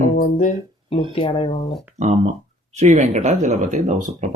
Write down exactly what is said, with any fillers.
அவங்க வந்து முக்தி அடைவாங்க. ஆமாம். ஸ்ரீ வெங்கடாஜலபதி தவசுப்ரபா.